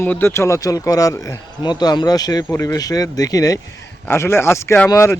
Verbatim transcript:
মধ্যে চলাচল করার মতো আমরা সেই পরিবেশে দেখি নাই। আসলে আজকে আমার